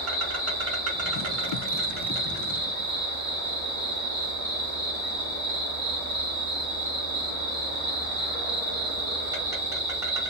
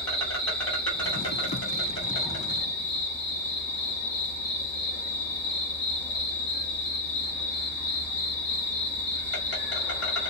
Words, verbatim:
(no speech)